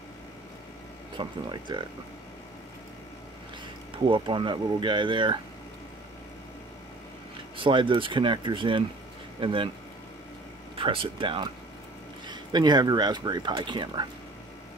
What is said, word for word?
Something like that. Pull up on that little guy there. Slide those connectors in and then press it down. Then you have your Raspberry Pi camera.